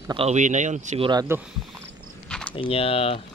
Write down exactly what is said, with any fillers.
nakauwi na yon sigurado. Kanya